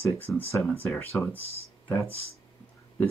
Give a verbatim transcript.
sixth and seventh there. So it's that's the